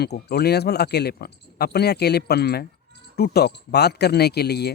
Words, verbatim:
को लोनलीनेस मतलब अकेलेपन, अपने अकेलेपन में टू टॉक बात करने के लिए